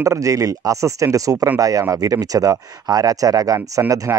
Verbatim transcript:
Central ജയിലിൽ assistant സൂപ്രണ്ടായാണ് വിരമിച്ചത്. ആരാച്ചാരാകാൻ സന്നദ്ധനായ